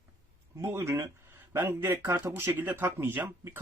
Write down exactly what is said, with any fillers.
Bu ürünü ben direkt karta bu şekilde takmayacağım. Bir